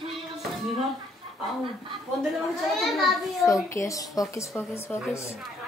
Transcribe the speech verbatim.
Focus, focus, focus, focus.